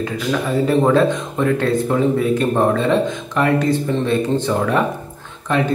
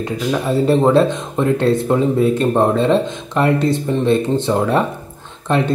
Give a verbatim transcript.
ഇട്ടിട്ടുണ്ട്. അതിൻ്റെ കൂടെ ഒരു ടീസ്പൂൺ ബേക്കിംഗ് പൗഡർ, കാൽ ടീസ്പൂൺ ബേക്കിംഗ് സോഡ, കാൽ